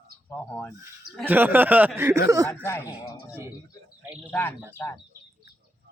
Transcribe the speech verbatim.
พอหอนเริ่มทานไส้ด้านด้าน